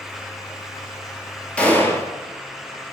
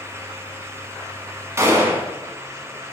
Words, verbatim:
(no speech)